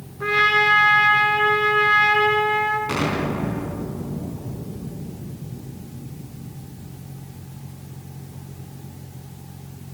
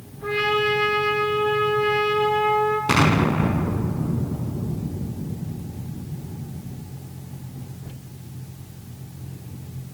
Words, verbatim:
(no speech)